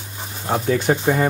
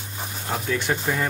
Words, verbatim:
आप देख सकते हैं